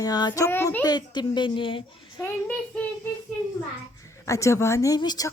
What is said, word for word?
Ya çok sana mutlu bir, ettin beni. Senin de sevdiğin var. Acaba neymiş çok